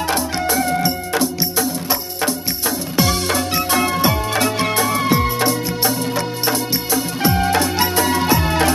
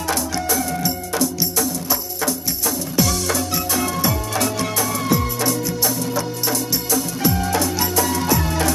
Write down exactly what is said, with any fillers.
(no speech)